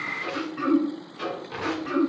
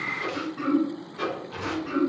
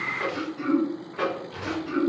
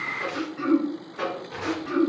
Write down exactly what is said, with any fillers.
(no speech)